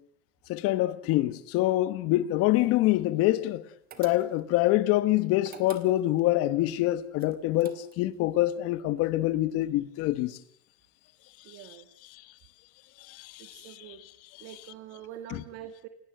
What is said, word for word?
such kind of things. So b- according to me, the best uh, pri- uh, private job is best for those who are ambitious, adaptable, skill focused, and comfortable with the, with the risk. Yes, it's a good. Like uh, one of my friends